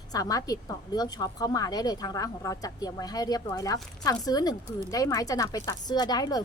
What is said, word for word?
สามารถติดต่อเลือกช็อปเข้ามาได้เลยทางร้านของเราจัดเตรียมไว้ให้เรียบร้อยแล้วสั่งซื้อหนึ่งผืนได้ไหมจะนำไปตัดเสื้อได้เลย